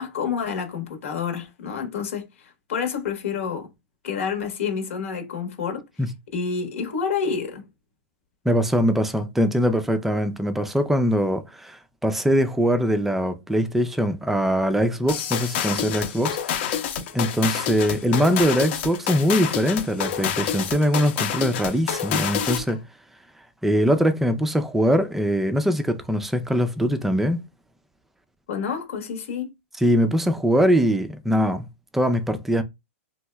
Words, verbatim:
más cómoda de la computadora, ¿no? Entonces, por eso prefiero quedarme así en mi zona de confort y, y jugar ahí. Me pasó, me pasó, te entiendo perfectamente. Me pasó cuando pasé de jugar de la PlayStation a la Xbox, no sé si conoces la Xbox. Entonces, el mando de la Xbox es muy diferente a la PlayStation, tiene algunos controles rarísimos, ¿no? Entonces, eh, la otra vez que me puse a jugar, eh, no sé si que tú conoces Call of Duty también. Conozco, sí, sí. Sí, me puse a jugar y no, todas mis partidas